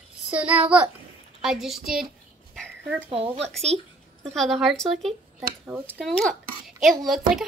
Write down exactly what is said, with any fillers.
So now look, I just did purple. Look, see? Look how the heart's looking? That's how it's gonna look. It looks like a